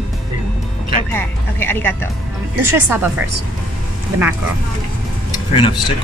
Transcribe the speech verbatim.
Okay. Okay, okay, arigato. Um, let's try saba first. The mackerel. Fair enough. Stick